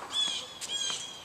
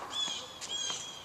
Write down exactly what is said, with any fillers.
(no speech)